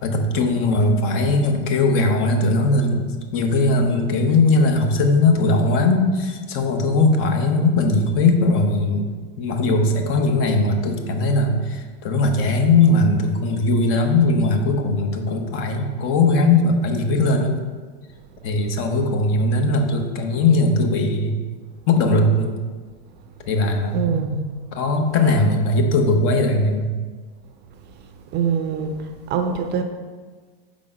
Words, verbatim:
phải tập trung và phải kêu gào lên tụi nó lên. Nhiều khi là kiểu như là học sinh nó thụ động quá, xong rồi tôi cũng phải rất là nhiệt huyết rồi. Mặc dù sẽ có những ngày mà tôi cảm thấy là tôi rất là chán mà tôi cũng vui lắm, nhưng mà cuối cùng tôi cũng phải cố gắng và phải nhiệt huyết lên. Thì sau cuối cùng dẫn đến là tôi cảm giác như là tôi bị mất động lực. Thì bạn Ừ. có cách nào mà giúp tôi vượt qua giai đoạn này? Ừm, ông cho tôi